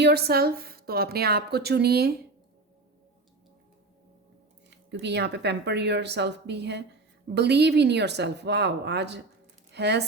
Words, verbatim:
Yourself, तो अपने आप को चुनिए, क्योंकि यहाँ पे पैम्पर योरसेल्फ भी है। बिलीव इन योरसेल्फ, वाओ, आज है